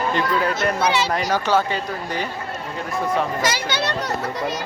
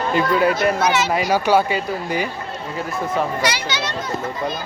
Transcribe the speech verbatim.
ఇప్పుడైతే నాకు నైన్ ఓ క్లాక్ అవుతుంది వెంకటేశ్వర స్వామి దర్శనం అయితే లోపల